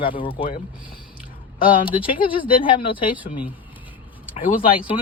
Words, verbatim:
I've been recording. Um, the chicken just didn't have no taste for me. It was like soon